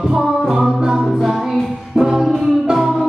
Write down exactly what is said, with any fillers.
พ่อตั้งใจมันต้อง